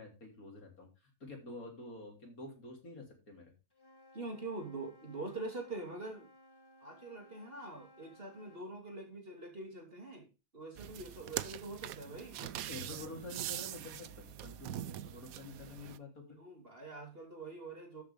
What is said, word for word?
रहते ही क्लोज़ रहता हूँ। तो क्या दो दो क्या दो दोस्त नहीं रह सकते मेरे? क्यों क्यों दो दोस्त रह सकते हैं, मगर आज के लड़के हैं ना एक साथ में दोनों के लेके भी चल- लेके भी चलते हैं, तो वैसा भी वैसा वैसा भी तो हो सकता है भाई। मेरे पे भरोसा नहीं कर रहा, मतलब सच बचपन से मेरे पे भरोसा नहीं कर रहा मेरी बातों पे। क्यों भाई आजकल तो वही हो रहे जो